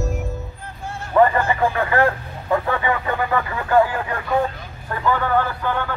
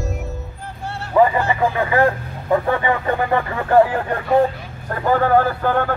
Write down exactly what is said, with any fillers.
ما جاتكم بخير، ارتدوا الكمامات الوقائية ديالكم حفاظا على السلامة